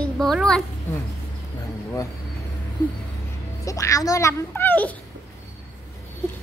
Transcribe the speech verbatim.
Bộ luôn. Ừ. Làm luôn. Chứ ảo tôi làm tay.